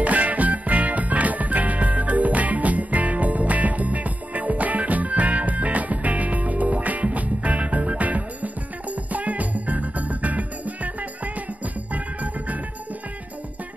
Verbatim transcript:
(no speech)